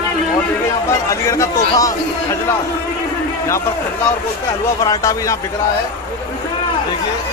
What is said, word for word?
और देखिए यहाँ पर अलीगढ़ का तोहफा खजला, यहाँ पर खजला और बोलते हैं हलवा पराठा भी यहाँ बिक रहा है। देखिए